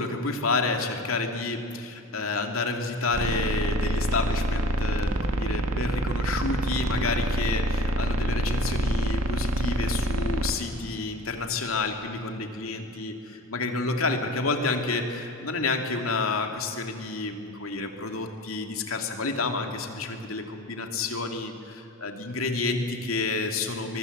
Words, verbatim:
Quello che puoi fare è cercare di eh, andare a visitare degli establishment eh, come dire, ben riconosciuti, magari che hanno delle recensioni positive su siti internazionali, quindi con dei clienti magari non locali, perché a volte anche non è neanche una questione di, come dire, prodotti di scarsa qualità, ma anche semplicemente delle combinazioni eh, di ingredienti che sono